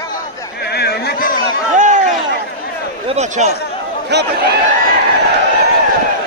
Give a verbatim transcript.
ए बच्चा